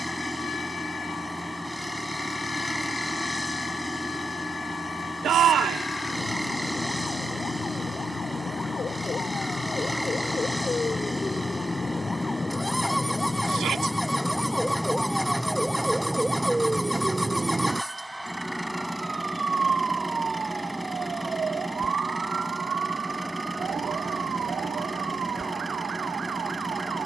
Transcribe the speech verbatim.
Die!